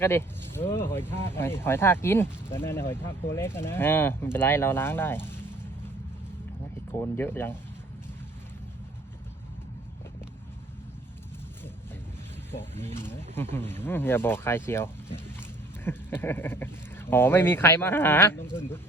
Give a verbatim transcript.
ก็ดิเออหอยทากหอยหอยทากกินแต่นั่นหอยทากตัวเล็กนะเออไม่เป็นไรเราล้างได้โคนเยอะยังบอกมีนอย่าบอกใครเชียวอ๋อไม่มีใครมาหา